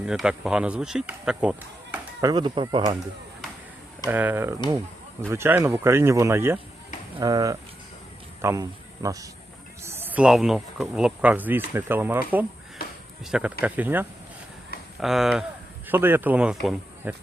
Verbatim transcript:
не так погано звучить. Так от, з приводу пропаганди. Е, ну, звичайно, в Україні вона є. Е, там наш славно в лапках звісний телемарафон. І всяка така фігня. Е, що дає телемарафон?